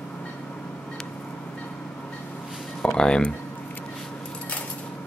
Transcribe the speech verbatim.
Vor allem